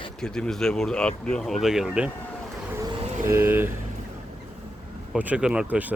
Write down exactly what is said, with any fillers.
Kedimiz de burada atlıyor. O da geldi. Ee, hoşça kalın arkadaşlar.